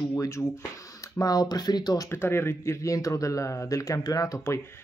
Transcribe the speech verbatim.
giù e giù, ma ho preferito aspettare il rientro del, del campionato, poi